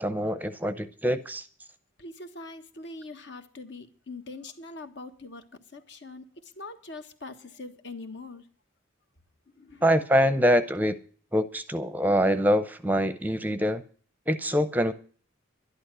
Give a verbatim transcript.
the more effort it takes. Precisely, you have to be intentional about your consumption. It's not just passive anymore. I find that with books too. Uh, I love my e-reader. It's so convenient.